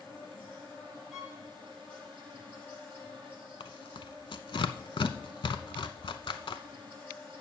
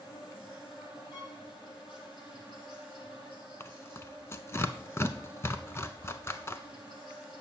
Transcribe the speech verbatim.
(no speech)